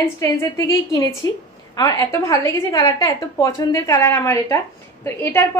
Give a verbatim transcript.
ট্রেন্ডসের থেকেই কিনেছি। আমার এত ভালো লেগেছে কালারটা, এত পছন্দের কালার আমার এটা। তো এটার